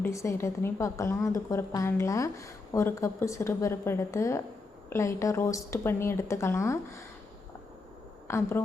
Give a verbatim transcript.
எப்படி செய்கிறதுனே பார்க்கலாம். அதுக்கு ஒரு பேனில் ஒரு கப்பு சிறுபருப்பு எடுத்து லைட்டாக ரோஸ்ட் பண்ணி எடுத்துக்கலாம். அப்புறம்